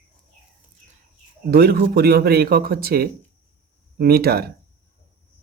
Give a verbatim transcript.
দৈর্ঘ্য পরিমাপের একক হচ্ছে মিটার।